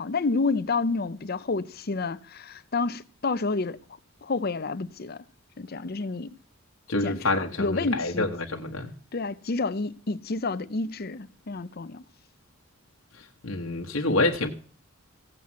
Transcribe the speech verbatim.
但你如果你到那种比较后期呢，当时到时候你后悔也来不及了，是这样，就是你就是发展成癌症啊什么的。对啊，及早医医及早的医治非常重要。嗯，其实我也挺